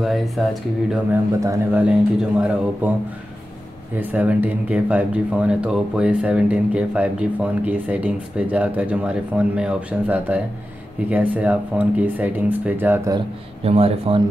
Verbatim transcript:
guys आज की video में हम बताने वाले हैं कि जो हमारा ओप्पो ए सेवनटीन के फाइव जी फ़ोन है, तो ओप्पो ए सेवनटीन के फाइव जी फ़ोन की सेटिंग्स पे जाकर जो हमारे फ़ोन में ऑप्शंस आता है कि कैसे आप फ़ोन की सेटिंग्स पे जाकर जो हमारे फ़ोन